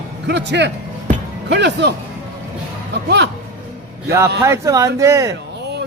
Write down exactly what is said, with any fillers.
그렇지. 걸렸어. 갖고 와. 야, 팔 점 안 돼.